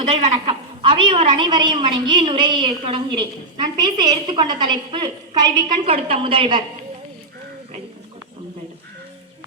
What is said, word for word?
முதல் வணக்கம். அவையோர் அனைவரையும் வணங்கி என் உரையை தொடங்குகிறேன். நான் பேச எடுத்துக்கொண்ட தலைப்பு கல்விக்கண் கொடுத்த முதல்வர்.